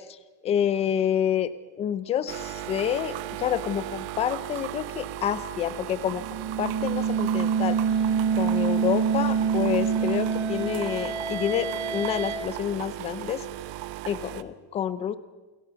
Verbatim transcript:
Eh, yo sé, claro, como comparte, yo creo que Asia, porque como comparte masa continental con Europa, pues creo que tiene, y tiene una de las poblaciones más grandes eh, con, con Rusia.